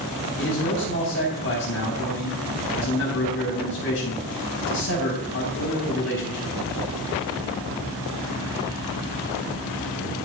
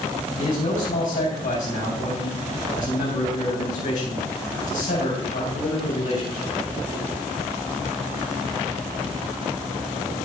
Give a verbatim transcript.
is no small sacrifice now as a member of your administration to sever our political relationship.